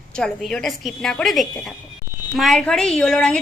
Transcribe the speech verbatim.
চলো ভিডিওটা স্কিপ না করে দেখতে থাকো। মায়ের ঘরে ইয়েলো রঙের